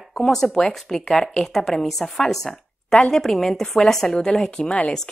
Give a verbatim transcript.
cómo se puede explicar esta premisa falsa. Tal deprimente fue la salud de los esquimales